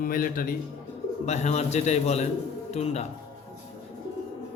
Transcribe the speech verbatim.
Military বা hammer যেটাই বলেন, টুন্ডা।